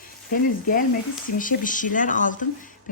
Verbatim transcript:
Henüz gelmedi. Simiş'e bir şeyler aldım.